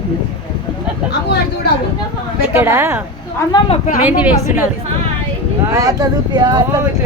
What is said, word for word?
ఇక్కడ మెహందీ వేస్తున్నారు.